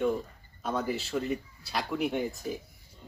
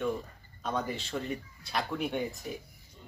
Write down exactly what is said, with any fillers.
তো আমাদের শরীরে ঝাঁকুনি হয়েছে,